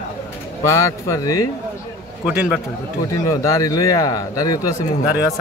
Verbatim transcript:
পাট পারি কঠিন পাট কঠিন দাড়ি লইয়া দাড়ি তো আছে মুহ দাড়ি আছে